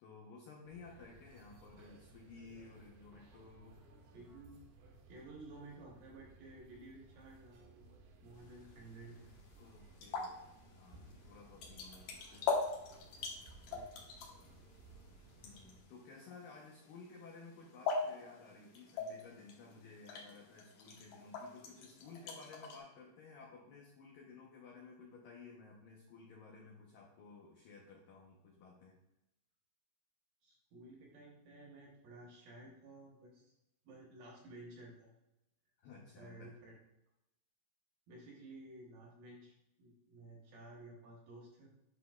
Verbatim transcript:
तो वो सब नहीं आता है क्या यहाँ पर? स्विगी और जोमेटो केवल जोमेटो आता है, but delivery charge more than hundred. थोड़ा बहुत। तो कैसा आज स्कूल के बारे में कुछ बात याद आ रही थी? संडे का दिन था, मुझे याद आ रहा था स्कूल के दिनों की। तो कुछ स्कूल के बारे में बात करते हैं। आप अपने स्कूल के दिनों के बारे में कुछ बताइए, मैं अपने स्कूल के बारे में कुछ आपको शेयर करता हूँ कुछ बातें। स्कूल के टाइम पे मैं थोड़ा शाय था, बस बस लास्ट बेंचर था। अच्छा। पर बेसिकली लास्ट बेंच में चार या पांच दोस्त थे।